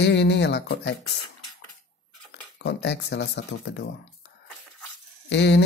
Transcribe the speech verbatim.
ini ialah kod X. Kod X ialah satu per dua. Ini